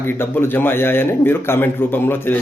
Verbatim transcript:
ఈ డబ్బులు జమ అయ్యాయని మీరు కామెంట్ రూపంలో తెలియ